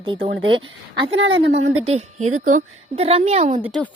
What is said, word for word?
தோணுது. அதனால நம்ம வந்துட்டு எதுக்கும் இந்த ரம்யா வந்துட்டு